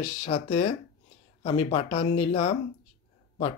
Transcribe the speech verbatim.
এর সাথে আমি বাটার নিলাম,